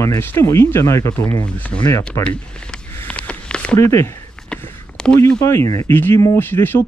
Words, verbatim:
ね、してもいいんじゃないかと思うんですよね、やっぱり。それで、こういう場合にね、維持申し出書っ